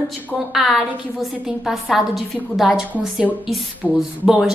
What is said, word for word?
com a área que você tem passado dificuldade com o seu esposo. Bom, eu